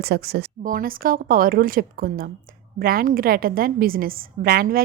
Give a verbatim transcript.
Success. బోనస్గా ఒక power rule చెప్పుకుందాం. Brand greater than business. Brand